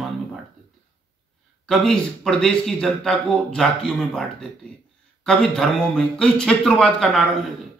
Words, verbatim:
में बांट देते हैं, कभी इस प्रदेश की जनता को जातियों में बांट देते हैं, कभी धर्मों में, कई क्षेत्रवाद का नारा ले देते हैं।